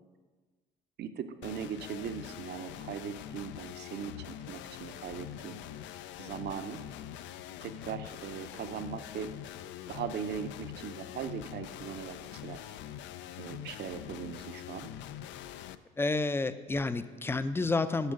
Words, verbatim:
Bir tık öne geçebilir misin? Yani o kaybettiğin, hani senin için tırnak içinde kaybettiğin zamanı tekrar e, kazanmak ve daha da ileri gitmek için yapay zekâyı kullanarak mesela e, bir şeyler yapabilir misin şu an? Eee, yani kendi zaten